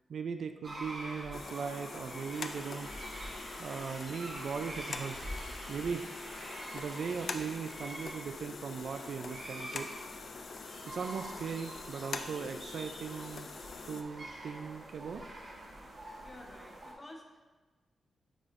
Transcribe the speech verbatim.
Maybe they could be made of light, or maybe they don't uh, need bodies at all. Maybe the way of living is completely different from what we understand it. It's almost scary, but also exciting to think about.